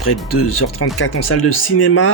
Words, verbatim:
Après deux heures trente-quatre en salle de cinéma,